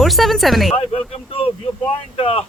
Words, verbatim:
four seven seven eight. Hi, welcome to Viewpoint. Uh,